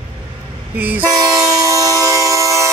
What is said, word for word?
He's